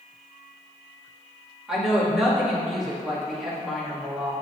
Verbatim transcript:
I know of nothing in music like the F minor melodic.